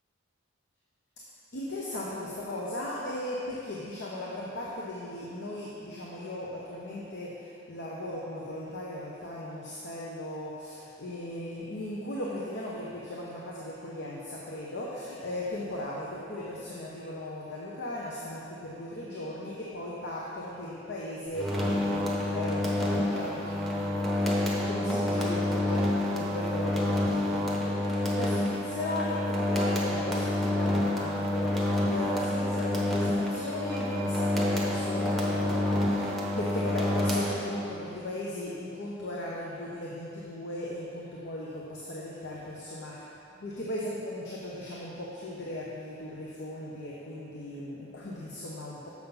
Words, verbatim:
Interessante questa cosa, ehm, perché diciamo la gran parte degli noi diciamo io attualmente lavoro come volontaria in realtà in un ostello, ehm, in cui l'obiettivo è chiamata casa di accoglienza credo, ehm, temporaneo, per cui le persone arrivano dall'Ucraina, stanno qui per due o tre giorni e poi partono per il paese come si dice? Paesi, il punto era nel duemilaventidue e il punto poi col passare del tempo, insomma, molti paesi hanno cominciato diciamo un po' a chiudere, a ridurre i fondi e quindi, quindi insomma un po'.